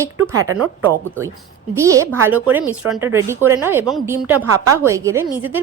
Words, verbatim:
একটু ফ্যাটানো টক দই দিয়ে ভালো করে মিশ্রণটা রেডি করে নাও এবং ডিমটা ভাপা হয়ে গেলে নিজেদের